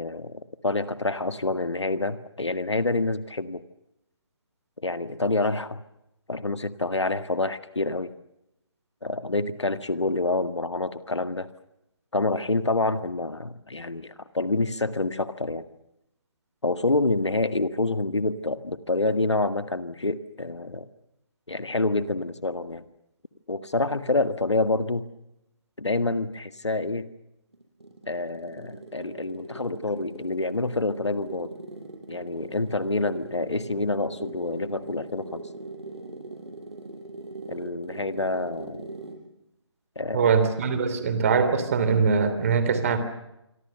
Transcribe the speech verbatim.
إيطاليا كانت رايحة أصلا النهائي ده، يعني النهائي ده الناس بتحبه. يعني إيطاليا رايحة في ألفين وستة وهي عليها فضايح كتير قوي، قضية الكالتشيوبولي بقى والمراهنات والكلام ده. كانوا رايحين طبعا هم يعني طالبين الستر مش أكتر يعني. فوصولهم للنهائي وفوزهم بيه بالط- بالطريقة دي نوعا ما كان شيء آه، يعني حلو جدا بالنسبة لهم يعني. وبصراحة الفرق الإيطالية برضو دايما تحسها إيه، آه، ال- المنتخب الإيطالي اللي بيعملوا فرقة إيطالية بالجول. يعني إنتر ميلان، آه، إي سي ميلان أقصد، وليفربول ألفين وخمسة النهائي ده. هو آه، تسمعني بس، أنت عارف أصلا إن نهائي كأس العالم